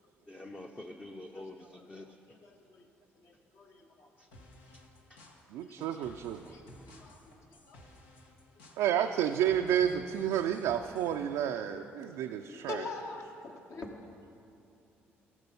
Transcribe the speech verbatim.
Yeah, that motherfucker do look old as a bitch. You tripping, tripping. Hey, I took Jaden Davis for two hundred. He got forty-nine. This nigga's trash.